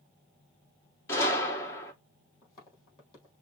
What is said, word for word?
(no speech)